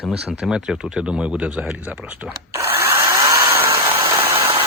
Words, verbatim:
сантиметрів тут, я думаю, буде взагалі запросто.